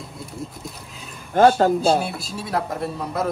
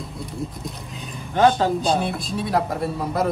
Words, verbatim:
Ah, tambah. Sini sini bina parven mambaro.